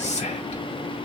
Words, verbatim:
said.